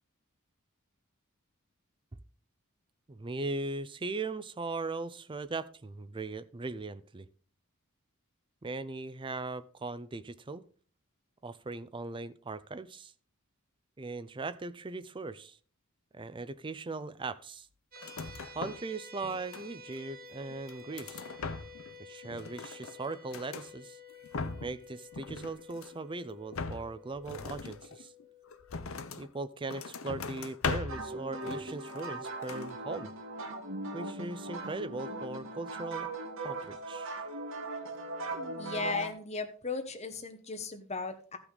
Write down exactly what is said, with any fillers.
Museums are also adapting bri- brilliantly. Many have gone digital, offering online archives, interactive three D tours, and educational apps. Countries like Egypt and Greece, which have rich historical legacies, make these digital tools available for global audiences. People can explore the pyramids or ancient ruins from home, which is incredible for cultural outreach. Yeah, and the approach isn't just about